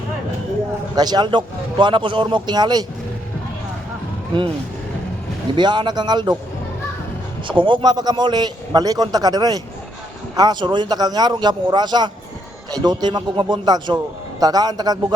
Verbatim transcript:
Kay si Aldok, tuwa na po sa Ormoc tingali. Hmm. Gibiyaan na kang Aldok. So kung ugma pa ka mauli, balikon ta ka dire. Ha, suruyin ta kang yarog yapong orasa. Kay duti man kog mabuntag, so tagaan ta kag